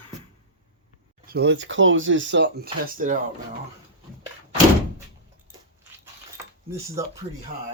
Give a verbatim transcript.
So let's close this up and test it out now. This is up pretty high.